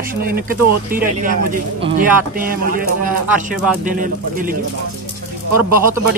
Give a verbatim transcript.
इनके तो होती रहती है मुझे, ये आते हैं मुझे आशीर्वाद देने के लिए और बहुत बड़ी